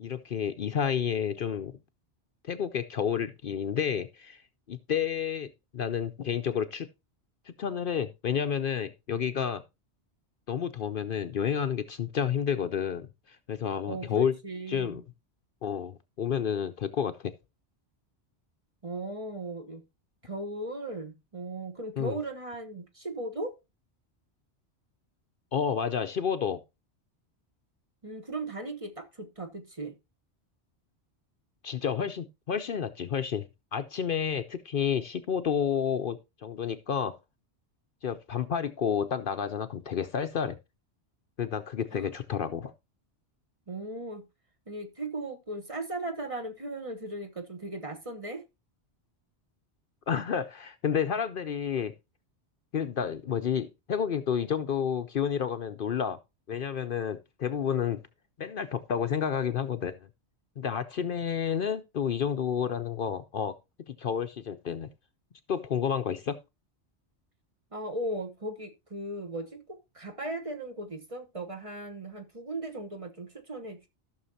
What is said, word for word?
이렇게 이 사이에 좀 태국의 겨울인데 이때 나는 개인적으로 추, 추천을 해. 왜냐면은 여기가 너무 더우면은 여행하는 게 진짜 힘들거든. 그래서 아마 어, 그렇지. 겨울쯤 어, 오면은 될 것 같아. 어, 겨울. 어, 그럼 응. 겨울은 한 십오 도? 어, 맞아. 십오 도. 음, 그럼 다니기 딱 좋다. 그치? 진짜 훨씬, 훨씬 낫지, 훨씬. 아침에 특히 십오 도 정도니까 진짜 반팔 입고 딱 나가잖아. 그럼 되게 쌀쌀해. 그래서 난 그게 되게 좋더라고. 오, 아니, 태국은 쌀쌀하다라는 표현을 들으니까 좀 되게 낯선데? 근데 사람들이, 그, 나, 뭐지, 태국이 또 이 정도 기온이라고 하면 놀라. 왜냐면은 대부분은 맨날 덥다고 생각하긴 하거든. 근데 아침에는 또 이 정도라는 거, 어, 특히 겨울 시즌 때는. 혹시 또 궁금한 거 있어? 아, 어, 거기 그 뭐지? 꼭 가봐야 되는 곳 있어? 너가 한, 한 두 군데 정도만 좀 추천해 줘.